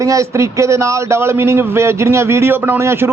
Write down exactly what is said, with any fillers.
ਇਸ ਤਰੀਕੇ ਦੇ ਨਾਲ ਡਬਲ ਮੀਨਿੰਗ ਜਿਹੜੀਆਂ ਵੀਡੀਓ ਬਣਾਉਣੀਆਂ ਸ਼ੁਰੂ